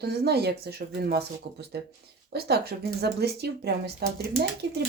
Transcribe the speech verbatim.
Хто не знає, як це, щоб він маселко пустив. Ось так, щоб він заблистів, прямо став дрібненький-дрібненький.